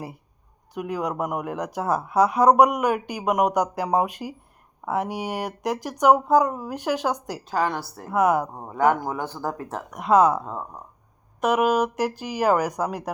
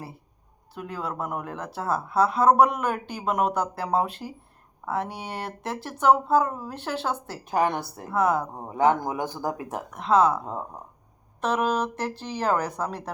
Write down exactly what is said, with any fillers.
चुलीवर बनवलेला चहा. हा हर्बल टी बनवतात त्या मावशी आणि त्याची चव फार विशेष असते, छान असते. हा, लहान मुलं सुद्धा पितात. हा, तर त्याची यावेळेस आम्ही